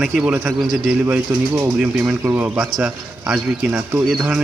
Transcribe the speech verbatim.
অনেকেই বলে থাকবেন যে ডেলিভারি তো নিব, অগ্রিম পেমেন্ট করবো, বাচ্চা আসবে কিনা। তো এ ধরনের